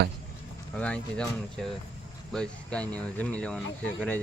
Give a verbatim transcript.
હવે અહીંથી જવાનું છે, બસ કાંઈ નહીં, હવે જમી લેવાનું છે ઘરે.